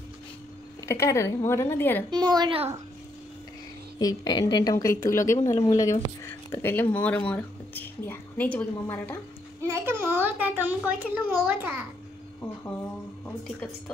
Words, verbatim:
एटा car रे मोर ना दियार मोर ए पेंडेंट हम कहली तू लगेबो नले मु लगेबो तो कहले मोर मोर अछि दिया नै जबो कि मम्मारटा नै तो मोर ता तुम कहथिलो मोर था ओहो ओ ठीक अछि।